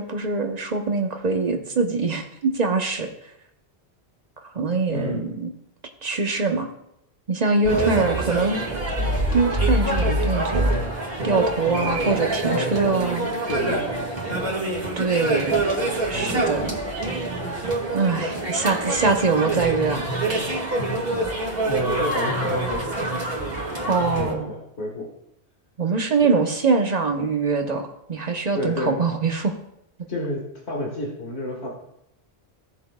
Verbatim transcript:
不是说不定可以自己驾驶，可能也趋势嘛。你像 U-turn 可能 U-turn 就是这种掉头啊，或者停车啊。对，是的。哎，下次下次有没有再约啊？哦，我们是那种线上预约的，你还需要等考官回复。就是发短信，我们这边发。